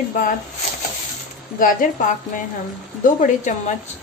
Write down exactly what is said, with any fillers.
बाद गाजर पाक में हम दो बड़े चम्मच